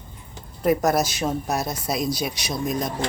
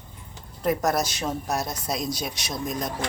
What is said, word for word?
preparasyon para sa injection nila bukas.